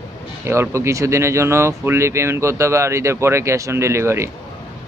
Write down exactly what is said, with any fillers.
এই অল্প কিছুদিনের জন্য ফুললি পেমেন্ট করতে হবে, আর ঈদের পরে ক্যাশ অন ডেলিভারি।